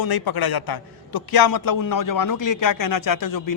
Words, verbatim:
नहीं पकड़ा जाता है। तो क्या मतलब उन नौजवानों के लिए क्या कहना चाहते हैं जो